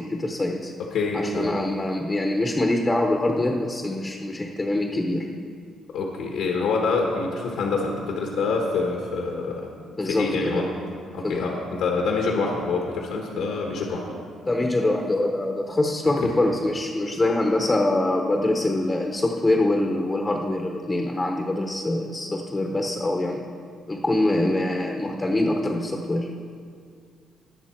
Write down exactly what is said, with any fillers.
كمبيوتر ساينس اوكي عشان انا ما- يعني مش ماليش دعوه بالهاردوير، بس مش مش اهتمامي كبير. اوكي إيه اللي هو ده لما تدخل في هندسه انت بتدرس ده في في في بالظبط ايه يعني كده. هو اوكي في- اه انت ده ميجر لوحده، هو كمبيوتر ساينس ده ميجر لوحده. ده ميجر لوحده، ده ده تخصص لوحده خالص، مش مش زي هندسه بدرس السوفت وير والهاردوير الاثنين. انا عندي بدرس السوفت وير بس، او يعني بنكون م- م- مهتمين اكتر بالسوفت وير.